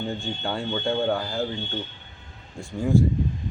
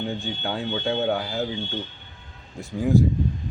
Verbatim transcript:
energy, time, whatever I have into this music.